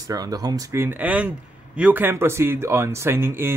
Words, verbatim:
on the home screen, and you can proceed on signing in